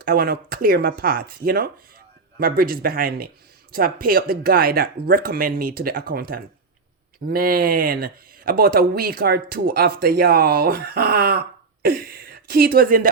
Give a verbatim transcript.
I want to clear my path, you know? My bridge is behind me. So I pay up the guy that recommend me to the accountant. Man, about a week or two after, y'all, Keith was in the